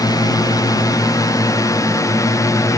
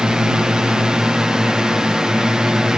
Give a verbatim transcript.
(no speech)